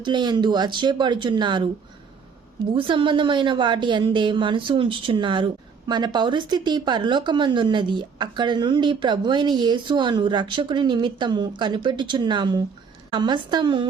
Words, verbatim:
యందు అతిశయపడుచున్నారు. భూ సంబంధమైన వాటి అందే మనసు ఉంచుచున్నారు. మన పౌరస్థితి పరలోకమందున్నది. అక్కడ నుండి ప్రభువైన యేసు అను రక్షకుని నిమిత్తము కనిపెట్టుచున్నాము. సమస్తము